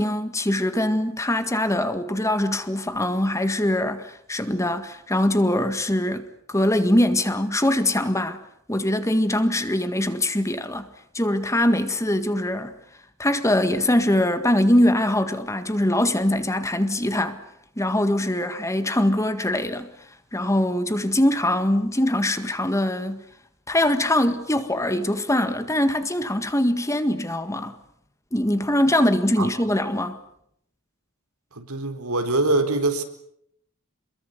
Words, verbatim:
其实跟他家的我不知道是厨房还是什么的，然后就是隔了一面墙，说是墙吧，我觉得跟一张纸也没什么区别了。就是他每次就是他是个也算是半个音乐爱好者吧，就是老喜欢在家弹吉他，然后就是还唱歌之类的，然后就是经常经常时不常的，他要是唱一会儿也就算了，但是他经常唱一天，你知道吗？你你碰上这样的邻居，你受得了吗？这这，我觉得这个